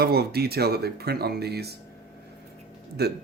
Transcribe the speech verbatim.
level of detail that they print on these, that